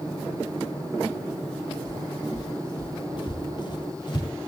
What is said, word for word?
(no speech)